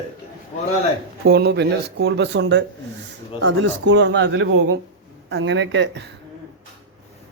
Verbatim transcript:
പോണു. പിന്നെ സ്കൂൾ ബസ്സുണ്ട്, അതിൽ സ്കൂൾ പറഞ്ഞാൽ അതിൽ പോകും. അങ്ങനെയൊക്കെ